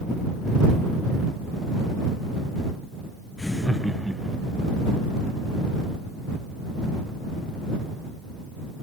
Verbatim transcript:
(no speech)